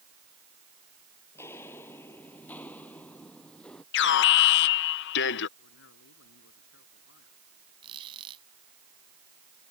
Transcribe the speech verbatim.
Danger.